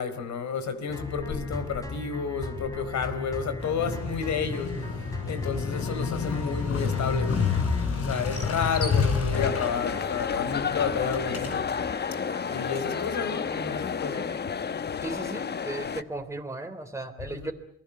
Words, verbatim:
iPhone, ¿no? O sea, tienen su propio sistema operativo, su propio hardware, o sea, todo es muy de ellos. Entonces eso los hace muy, muy estables. O sea, es raro cuando se llega a trabajar. Y esas cosas. Sí, sí, sí, te, te confirmo, ¿eh? O sea, el, yo